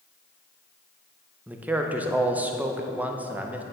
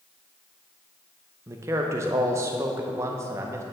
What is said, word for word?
The characters all spoke at once, and I missed